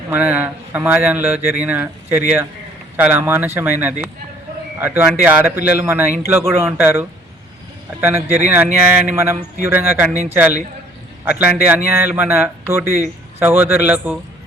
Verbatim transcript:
మన సమాజంలో జరిగిన చర్య చాలా అమానుషమైనది. అటువంటి ఆడపిల్లలు మన ఇంట్లో కూడా ఉంటారు. తనకు జరిగిన అన్యాయాన్ని మనం తీవ్రంగా ఖండించాలి. అట్లాంటి అన్యాయాలు మన తోటి సహోదరులకు